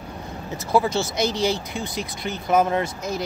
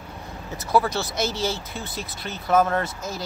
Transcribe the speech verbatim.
It's covered just eighty-eight thousand two hundred sixty-three kilometres, eight